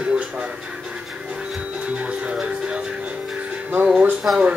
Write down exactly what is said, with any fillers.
horsepower. Two horsepower is one thousand pounds. No horsepower.